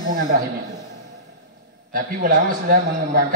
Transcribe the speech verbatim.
hubungan rahim itu. Tapi ulama sudah mengembangkan